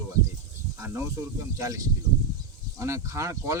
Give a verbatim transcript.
આ નવસો રૂપિયામાં ચાલીસ કિલો અને ખાંડ ક્વોલિટી